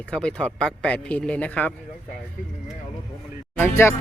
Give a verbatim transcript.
เข้าไปถอดปลั๊กแปดพินเลยนะครับหลังจาก